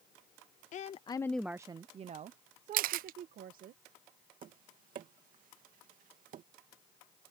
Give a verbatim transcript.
And I'm a new Martian, you know, so I took a few courses.